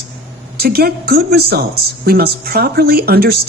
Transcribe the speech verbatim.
To get good results, we must properly understand